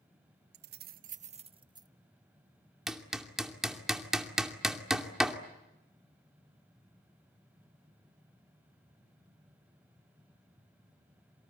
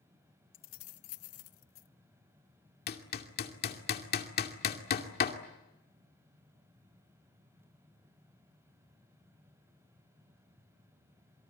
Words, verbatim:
(no speech)